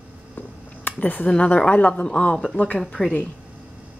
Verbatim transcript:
This is another, I love them all, but look how pretty.